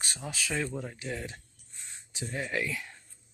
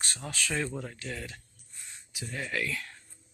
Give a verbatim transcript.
So I'll show you what I did today.